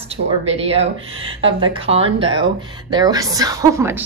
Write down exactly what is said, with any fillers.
tour video of the condo, there was so much